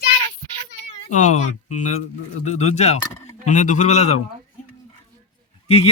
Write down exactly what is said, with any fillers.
ও দুধ যাও মানে দুপুরবেলা যাও।